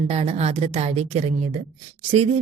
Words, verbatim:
ാണ് ആതിര താഴേക്ക് ഇറങ്ങിയത്. ശ്രീദേവി